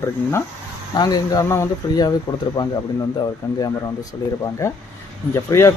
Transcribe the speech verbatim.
இருக்கீங்கன்னா நாங்கள் எங்கள் அண்ணன் வந்து ஃப்ரீயாகவே கொடுத்துருப்பாங்க அப்படின்னு வந்து அவர் கங்கை அமரன் வந்து சொல்லியிருப்பாங்க. நீங்கள் ஃப்ரீயாக